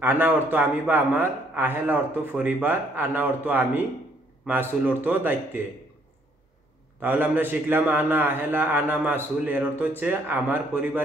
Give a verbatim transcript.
আনা অর্থ আমি বা আমার, আহেলা অর্থ পরিবার, আনা অর্থ আমি, মাসুল অর্থ দায়িত্বে। তাহলে আমরা শিখলাম আনা আহেলা আনা মাসুল, এর অর্থ হচ্ছে আমার পরিবার